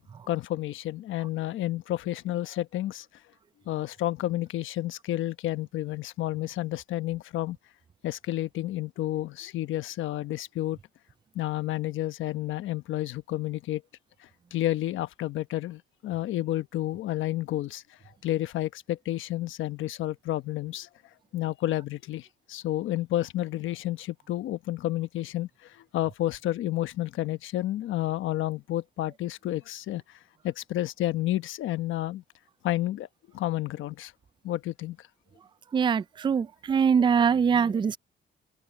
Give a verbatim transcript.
confirmation. And uh, in professional settings, uh, strong communication skill can prevent small misunderstanding from escalating into serious uh, dispute. Uh, managers and uh, employees who communicate clearly after better uh, able to align goals, clarify expectations, and resolve problems now collaboratively. So in personal relationship too, open communication uh, foster emotional connection uh, along both parties to ex- express their needs and uh, find common grounds. What do you think? Yeah, true. And uh, yeah, there is